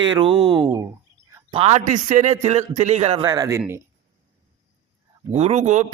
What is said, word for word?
పాటిస్తేనే తెలి తెలియగలరా దీన్ని. గురు గోపి